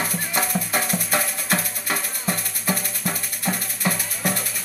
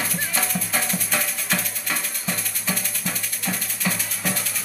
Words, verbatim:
(no speech)